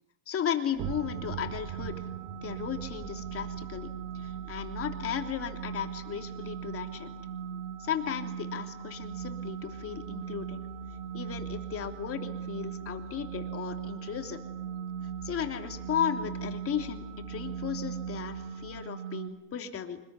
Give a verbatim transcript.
So when we move into adulthood, their role changes drastically, and not everyone adapts gracefully to that shift. Sometimes they ask questions simply to feel included, even if their wording feels outdated or intrusive. See, when I respond with irritation, it reinforces their fear of being pushed away.